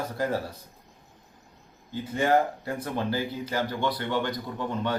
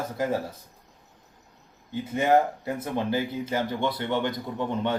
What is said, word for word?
असं काय झालं असतं. इथल्या त्यांचं म्हणणं आहे की इथल्या आमच्या गोसावी बाबाची कृपा म्हणून